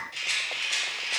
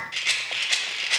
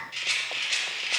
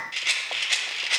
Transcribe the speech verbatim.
(no speech)